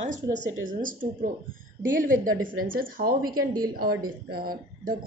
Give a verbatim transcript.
to the citizens to pro deal with the differences, how we can deal our uh, the